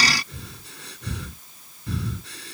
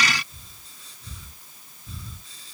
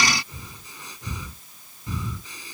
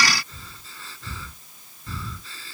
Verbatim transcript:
(no speech)